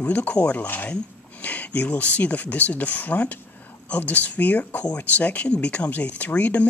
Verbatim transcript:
Through the cord line, you will see the, this is the front of the sphere. Chord section becomes a three-dimensional